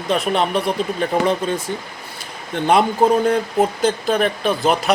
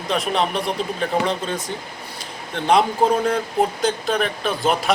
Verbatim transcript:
আসলে আমরা যতটুকু লেখাপড়া করেছি যে নামকরণের প্রত্যেকটার একটা যথা